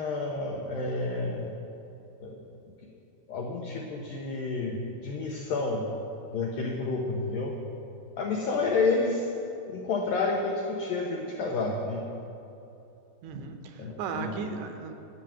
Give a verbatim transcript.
eh, algum tipo de de missão naquele grupo, entendeu. A missão era eles encontrarem para discutir a vida de casado, né. Uhum. Ah, aqui a a